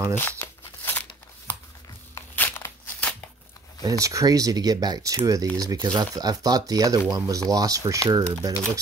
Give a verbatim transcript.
honest. And it's crazy to get back two of these because I, th I thought the other one was lost for sure, but it looks